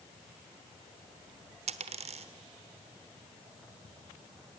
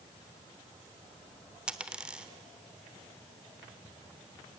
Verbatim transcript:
(no speech)